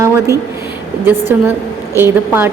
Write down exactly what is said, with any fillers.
മതി ജസ്റ്റ് ഒന്ന് ഏത് പാട്ട്